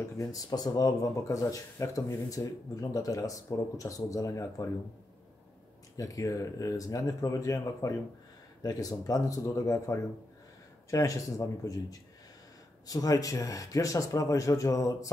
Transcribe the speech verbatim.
Więc pasowałoby Wam pokazać, jak to mniej więcej wygląda teraz po roku czasu od zalania akwarium. Jakie zmiany wprowadziłem w akwarium, jakie są plany co do tego akwarium. Chciałem się z tym z Wami podzielić. Słuchajcie, pierwsza sprawa, jeżeli chodzi o